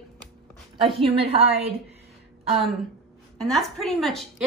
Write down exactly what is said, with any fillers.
a humid hide, um, and that's pretty much it.